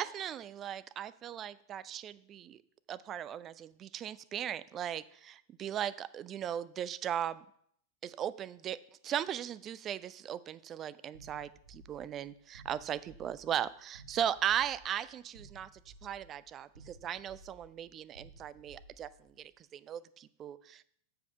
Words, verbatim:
Definitely, like, I feel like that should be a part of organizing. Be transparent, like, be like, uh, you know, this job is open. There, some positions do say this is open to like inside people and then outside people as well. So I I can choose not to apply to that job because I know someone maybe in the inside may definitely get it because they know the people,